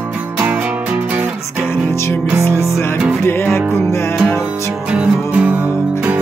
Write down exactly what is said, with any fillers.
С горячими слезами в реку на утёк.